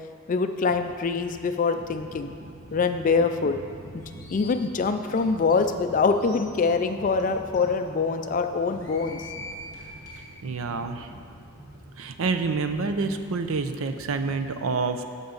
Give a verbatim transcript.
We would climb trees before thinking, run barefoot, j- even jump from walls without even caring for our for our bones, our own bones. Yeah. And remember the school days, the excitement of